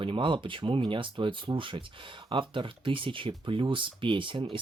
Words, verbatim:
понимала, почему меня стоит слушать. Автор тысячи плюс песен,